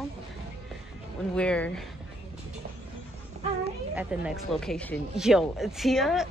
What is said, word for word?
when we're at the next location. Yo, Tia